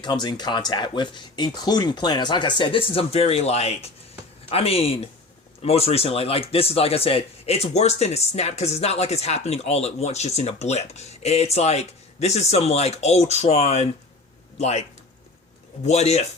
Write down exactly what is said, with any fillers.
comes in contact with, including planets. Like I said, this is some very, like, I mean, most recently, like, this is, like I said, it's worse than a snap, because it's not like it's happening all at once, just in a blip. It's like, this is some, like, Ultron, like, what if